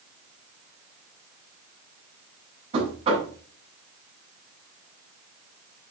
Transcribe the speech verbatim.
(no speech)